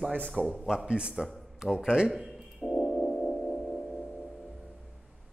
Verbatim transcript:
bicycle, la pista, ok?